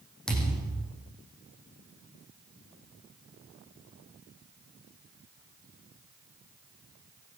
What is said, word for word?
(no speech)